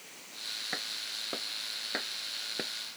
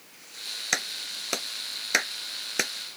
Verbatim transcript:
(no speech)